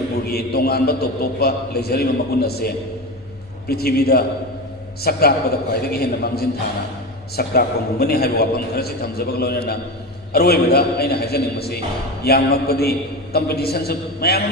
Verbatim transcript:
Puri tongan ba top topa lejari ma magun ase prithvi da sakta pada khwai dagi hen mangjin thana sakta ko mumani hai wapam khara si thamjabak lona na aroi bada aina hajaning masi yang makpadi competition se mayam